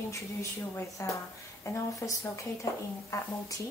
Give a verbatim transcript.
Introduce you with uh, an office located in Admiralty.